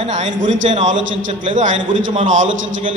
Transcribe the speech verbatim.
ఆయన గురించి ఆయన ఆలోచించట్లేదు. ఆయన గురించి మనం ఆలోచించగలిగి